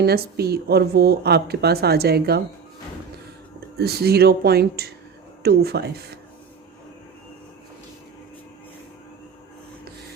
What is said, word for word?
Minus P और वो आपके पास आ जाएगा ज़ीरो पॉइंट टू फाइव।